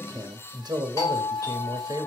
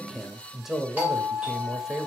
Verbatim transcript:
And until the weather became more favorable.